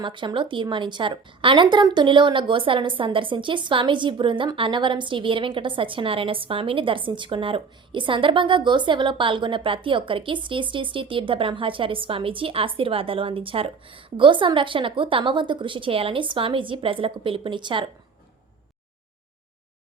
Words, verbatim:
సమక్షంలో తీర్మానించారు. అనంతరం తునిలో ఉన్న గోశాలను సందర్శించి స్వామీజీ బృందం అన్నవరం శ్రీ వీరవెంకట సత్యనారాయణ స్వామిని దర్శించుకున్నారు. ఈ సందర్భంగా గోసేవలో పాల్గొన్న ప్రతి ఒక్కరికి శ్రీ శ్రీ శ్రీ తీర్థ బ్రహ్మచారి స్వామీజీ ఆశీర్వాదాలు అందించారు. గో సంరక్షణకు తమ వంతు కృషి చేయాలని స్వామీజీ ప్రజలకు పిలుపునిచ్చారు.